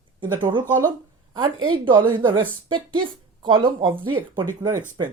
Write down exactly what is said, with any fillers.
in the total column and eight dollars in the respective column of the particular expense.